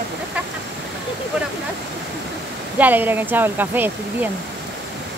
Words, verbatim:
Ya le hubiera echado el café, estoy bien.